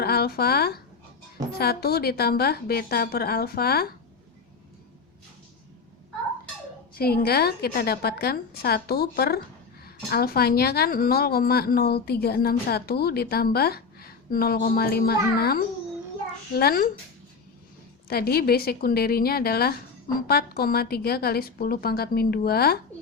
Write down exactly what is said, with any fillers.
per alfa satu ditambah beta per alfa, sehingga kita dapatkan satu per alfanya kan nol koma nol tiga enam satu ditambah nol koma lima enam, len tadi B sekunderinya adalah empat koma tiga kali sepuluh pangkat min dua